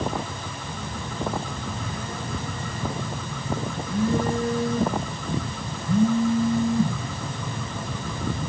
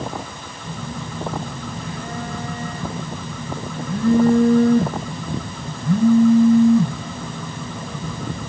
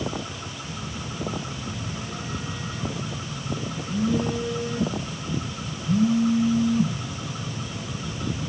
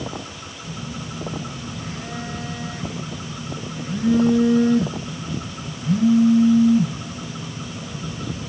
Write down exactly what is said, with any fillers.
(no speech)